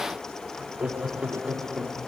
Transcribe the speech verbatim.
(no speech)